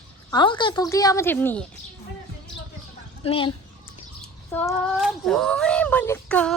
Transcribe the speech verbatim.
เอาเกิดทุกที่เอามาถิ่มนี่เมนโอ้ยบรรยากาศ